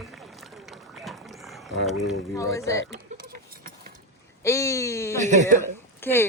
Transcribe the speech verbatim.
All right, we will be right back. What was it? Hey. Okay.